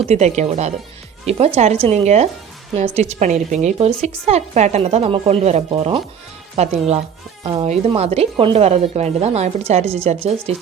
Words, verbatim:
குத்தி தைக்கக்கூடாது. இப்போ சரிச்சு நீங்கள் ஸ்டிச் பண்ணியிருப்பீங்க. இப்போ ஒரு சிக்ஸ் ஆக்ட் பேட்டர்னை தான் நம்ம கொண்டு வர போகிறோம். பார்த்தீங்களா, இது மாதிரி கொண்டு வரதுக்கு வேண்டி தான் நான் இப்படி சரிச்சு சரிச்சு ஸ்டிச்